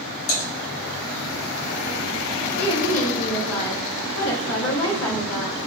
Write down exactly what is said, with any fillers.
And he, he replied, "What a clever wife I have got.